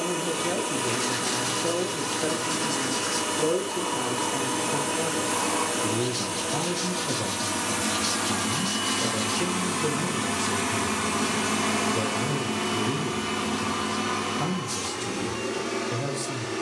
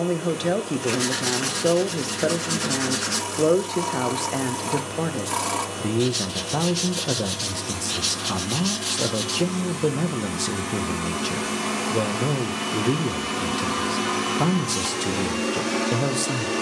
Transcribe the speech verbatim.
Only hotel-keeper in the town sold his Predator and rode his house and departed. These are the thousands of other instances on maps of a general benevolence in human nature, where no real intelligence binds us to the object, to help